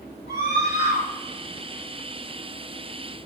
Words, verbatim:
(no speech)